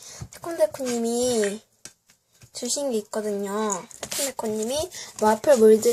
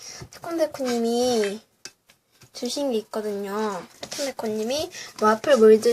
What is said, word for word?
태권데코님이 주신 게 있거든요. 태권데코님이 와플 몰드